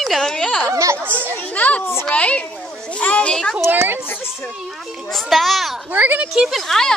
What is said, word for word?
Kind of, yeah. Nuts. Nuts, right? Acorns. Stop. We're gonna keep an eye on